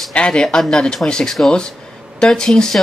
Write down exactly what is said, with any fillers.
Added another twenty-six goals, thirteen